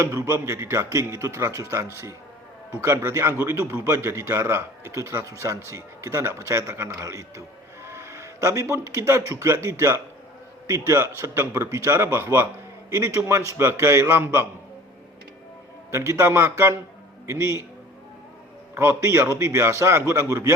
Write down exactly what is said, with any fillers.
berubah menjadi daging, itu transubstansi. Bukan berarti anggur itu berubah menjadi darah, itu transubstansi. Kita tidak percaya tentang hal itu. Tapi pun kita juga tidak tidak sedang berbicara bahwa ini cuma sebagai lambang. Dan kita makan ini roti ya roti biasa, anggur anggur biasa.